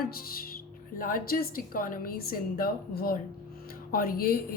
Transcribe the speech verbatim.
largest economies in the world. और ये